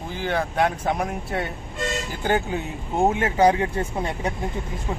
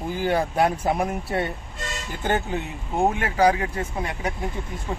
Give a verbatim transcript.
దానికి సంబంధించి వ్యతిరేకులు ఈ గోవులే టార్గెట్ చేసుకుని ఎక్కడెక్కడి నుంచి తీసుకొచ్చి